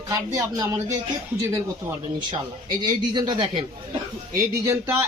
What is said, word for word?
Card দিয়ে আপনি আমাদেরকে খুঁজে বের করতে পারবেন ইনশাআল্লাহ। এই যে এই ডিজাইনটা দেখেন, এই ডিজাইনটা